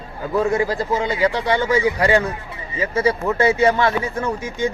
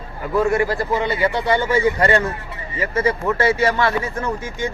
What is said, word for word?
गोरगरिबाच्या पोराला घेताच आलं पाहिजे खऱ्यानं. एक तर ते खोट आहे, ती मागणीच नव्हती ते